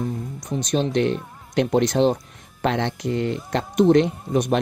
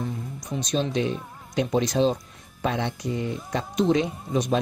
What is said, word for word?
función de temporizador para que capture los valores